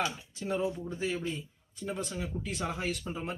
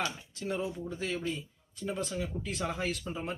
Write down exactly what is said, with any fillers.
சின்ன ரோப்பு கொடுத்து எப்படி சின்ன பசங்க குட்டீஸ் அழகாக யூஸ் பண்ணுற மாதிரி